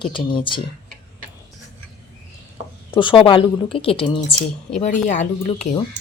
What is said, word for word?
কেটে নিয়েছি। তো সব আলুগুলোকে কেটে নিয়েছি। এবার এই আলুগুলোকেও